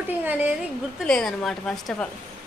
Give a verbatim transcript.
Shooting అనేది గుర్తు లేదనమాట ఫస్ట్ ఆఫ్ ఆల్.